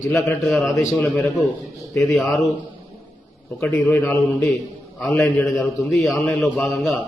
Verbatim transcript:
జిల్లా కలెక్టర్ గారి ఆదేశాల మేరకు తేదీ ఆరు ఒకటి ఇరవై నాలుగు నుండి ఆన్లైన్ చేయడం జరుగుతుంది. ఈ ఆన్లైన్లో భాగంగా